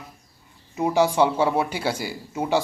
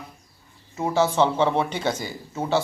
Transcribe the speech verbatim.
টুটা সলভ করব, ঠিক আছে। টুটা